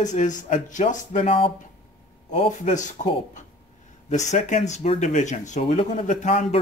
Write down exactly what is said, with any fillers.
This is adjust the knob of the scope, the seconds per division. So we're looking at the time per